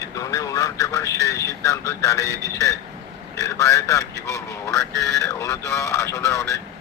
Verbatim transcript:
উনি ওনার যখন সেই সিদ্ধান্ত জানিয়ে দিছে এর বাইরে তো আর কি বলবো, ওনাকে উনি তো আসলে অনেক